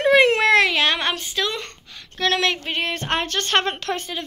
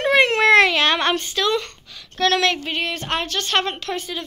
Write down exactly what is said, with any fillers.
Wondering where I am, I'm still gonna make videos. I just haven't posted a